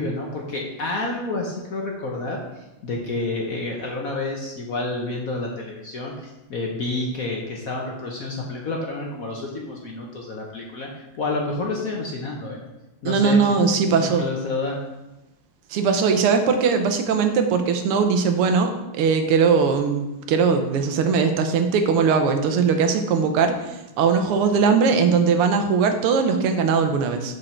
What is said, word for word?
¿no? Porque algo así creo recordar de que, eh, alguna vez, igual viendo la televisión, eh, vi que que estaban reproduciendo esa película, pero eran como los últimos minutos de la película, o a lo mejor lo estoy alucinando, ¿eh? No No, no, sé, no, sí ¿tú qué me pasó. puedes dar? Sí pasó. ¿Y sabes por qué? Básicamente porque Snow dice, bueno, eh, quiero, quiero deshacerme de esta gente, ¿cómo lo hago? Entonces lo que hace es convocar a unos Juegos del Hambre en donde van a jugar todos los que han ganado alguna vez.